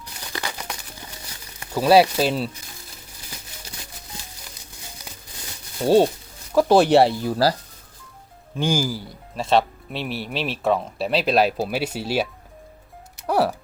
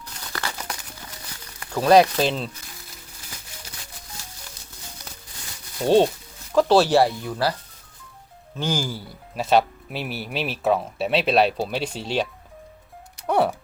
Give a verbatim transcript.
ถุงแรกเป็นโอ้ก็ตัวใหญ่อยู่นะนี่นะครับไม่มีไม่มีกล่องแต่ไม่เป็นไรผมไม่ได้ซีเรียสเออ